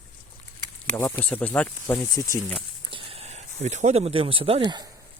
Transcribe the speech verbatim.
дала про себе знати в плані цвітіння. Відходимо, дивимося далі.